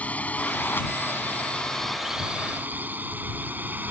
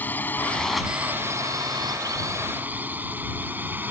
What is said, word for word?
(no speech)